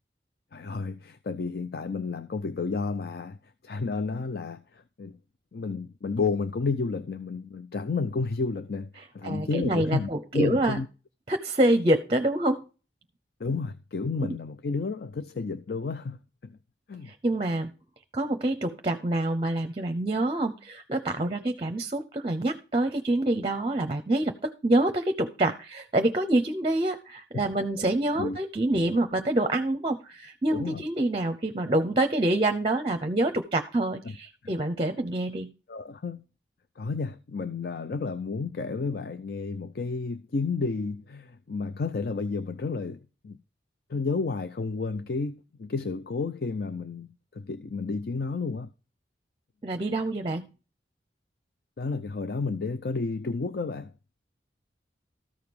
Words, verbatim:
Trời ơi, tại vì hiện tại mình làm công việc tự do mà, cho nên á là, ừ, mình mình buồn mình cũng đi du lịch nè, mình mình rảnh mình cũng đi du lịch nè, À, thậm chí cái là bữa này là một kiểu là thích xê dịch đó, đúng hông? Đúng rồi, kiểu, mình là một cái đứa rất là thích xê dịch luôn á. Nhưng mà có một cái trục trặc nào mà làm cho bạn nhớ hông? Nó tạo ra cái cảm xúc, tức là nhắc tới cái chuyến đi đó là bạn ngay lập tức nhớ tới cái trục trặc. Tại vì có nhiều chuyến đi á là mình sẽ nhớ Ừm. tới kỷ niệm hoặc là tới đồ ăn, đúng hông? Nhưng Đúng cái rồi. chuyến đi nào khi mà đụng tới cái địa danh đó là bạn nhớ trục trặc thôi, thì bạn kể mình nghe đi. Ờ ha. Có nha, mình, à, rất là muốn kể với bạn nghe một cái chuyến đi mà có thể là bây giờ mình rất là, ừm, nó nhớ hoài không quên cái cái sự cố khi mà mình thực hiện mình đi chuyến đó luôn á. Là đi đâu vậy bạn? Đó là cái hồi đó mình đế có đi Trung Quốc á bạn.